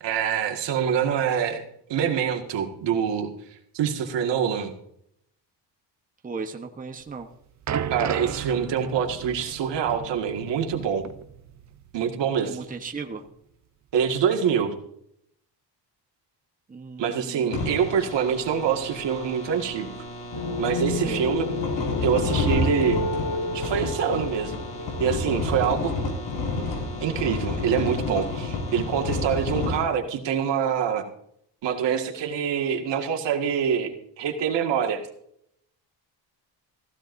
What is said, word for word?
É, se eu não me engano, é Memento, do Christopher Nolan. Pô, esse eu não conheço, não. Cara, esse filme tem um plot twist surreal também. Muito bom. Muito bom Ele é mesmo. muito antigo? Ele é de dois mil. Mas assim, Hum, eu particularmente não gosto de filme muito antigo. Mas esse filme, eu assisti ele, acho que foi esse ano mesmo. E assim, foi algo incrível. Ele é muito bom. Ele conta a história de um cara que tem uma, uma doença que ele não consegue reter memória.